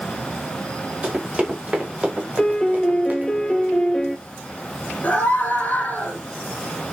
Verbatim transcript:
(no speech)